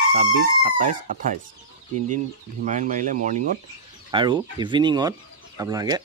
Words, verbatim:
ছাব্বিছ সাতাইছ আঠাইছ তিনিদিন ভিমাইন মাৰিলে মৰ্ণিঙত আৰু ইভিনিঙত আপোনালোকে